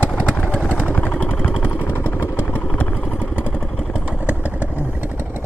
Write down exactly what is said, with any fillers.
(no speech)